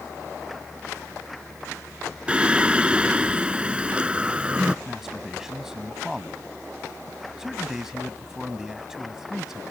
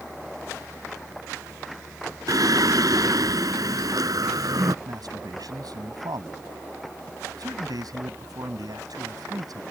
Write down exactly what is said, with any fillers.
Masturbation soon followed. Certain days he would perform the act two or three times.